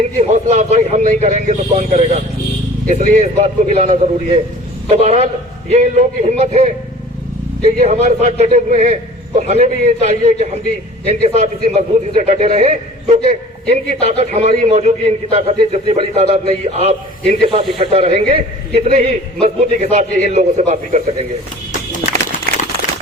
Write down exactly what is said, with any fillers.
इनकी हौसला अफजाई हम नहीं करेंगे तो कौन करेगा, इसलिए इस बात को भी लाना जरूरी है। तो बहरहाल ये इन लोगों की हिम्मत है कि ये हमारे साथ डटे हुए हैं, तो हमें भी ये चाहिए कि हम भी इनके साथ इसी मजबूती से डटे रहें, क्योंकि इनकी ताकत हमारी मौजूदगी, इनकी ताकत है जितनी बड़ी तादाद में ही आप इनके साथ इकट्ठा रहेंगे, कितने ही मजबूती के साथ ये इन लोगों से बात भी कर सकेंगे।